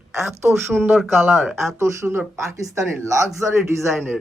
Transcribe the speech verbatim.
এত সুন্দর কালার, এত সুন্দর পাকিস্তানি লাক্সারি ডিজাইনের